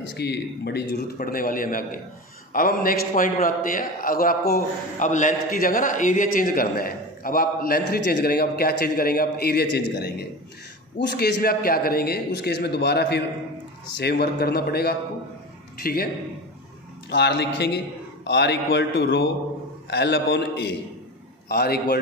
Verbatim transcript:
इसकी बड़ी ज़रूरत पड़ने वाली है हमें आगे। अब हम नेक्स्ट पॉइंट बनाते हैं। अगर आपको अब लेंथ की जगह ना एरिया चेंज करना है, अब आप लेंथ नहीं चेंज करेंगे, अब क्या चेंज करेंगे, आप एरिया चेंज करेंगे। उस केस में आप क्या करेंगे, उस केस में दोबारा फिर सेम वर्क करना पड़ेगा आपको, ठीक है। आर लिखेंगे, are equal to rho L upon A, are equal